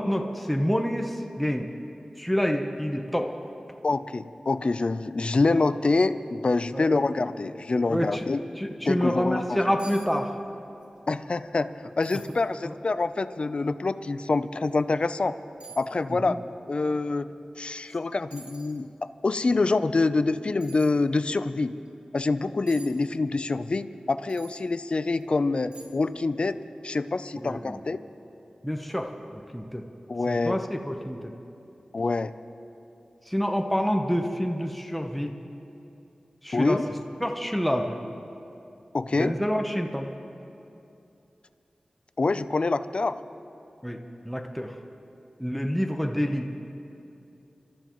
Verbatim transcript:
knock, c'est Money's Game. Celui-là, il, il est top. Ok, ok, je, je l'ai noté. Ben, je vais le regarder. Je vais le oui, regarder. Tu, tu, tu me remercieras plus tard. J'espère, j'espère en fait le, le, le plot il semble très intéressant. Après voilà, euh, je regarde aussi le genre de, de, de films de, de survie. J'aime beaucoup les, les, les films de survie. Après il y a aussi les séries comme Walking Dead. Je sais pas si tu as regardé. Bien sûr, Walking Dead. Ouais. C'est classique Walking Dead. Ouais. Sinon en parlant de films de survie, celui-là oui. c'est super chula. Ok. Denzel Washington. Ouais, je connais l'acteur. Oui, l'acteur. Le livre d'Eli.